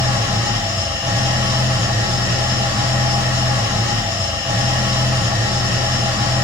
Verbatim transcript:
(no speech)